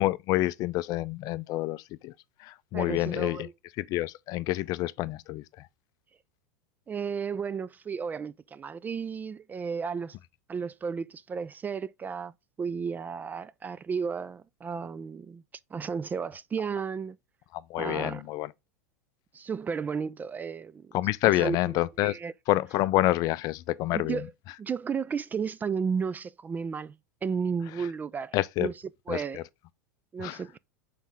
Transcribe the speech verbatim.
muy, muy distintos en, en todos los sitios. Muy Pero bien. estuvo eh, ¿En bueno. qué sitios, en qué sitios de España estuviste? Eh, bueno, fui obviamente que a Madrid, eh, a los, a los pueblitos por ahí cerca, fui a, arriba a, a San Sebastián, Ah, muy bien, a muy bueno. súper bonito. Eh, Comiste bien, ¿eh? Entonces, Santander. fueron, fueron buenos viajes de comer Yo, bien. yo creo que es que en España no se come mal, en ningún lugar, Es no cierto, se es puede, cierto. no sé.